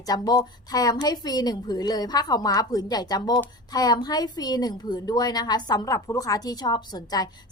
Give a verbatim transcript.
จัมโบ้แถมให้ฟรีหนึ่งผืนเลยผ้าขาวม้าผืนใหญ่จัมโบ้แถมให้ฟรีหนึ่งผืนด้วยนะคะสำหรับผู้ลูกค้าที่ชอบสนใจ